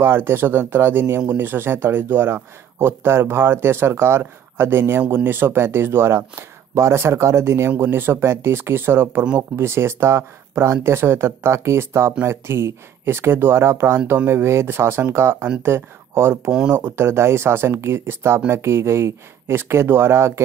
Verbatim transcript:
भारतीय स्वतंत्रता अधिनियम उन्नीस सौ सैंतालीस द्वारा। उत्तर भारतीय सरकार अधिनियम उन्नीस सौ पैंतीस द्वारा। भारत सरकार अधिनियम उन्नीस सौ पैंतीस की सर्वप्रमुख विशेषता प्रांतीय स्वायत्तता की स्थापना थी। इसके द्वारा प्रांतों में वैध शासन का अंत और पूर्ण उत्तरदायी शासन की स्थापना की गई। इसके द्वारा